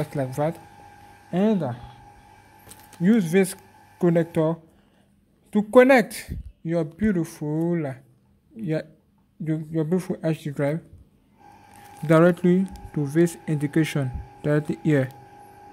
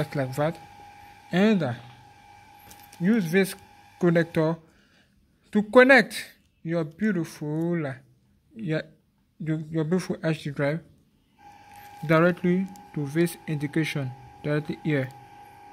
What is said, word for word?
just like that, and uh, use this connector to connect your beautiful uh, your, your, your beautiful H D drive directly to this indication directly here.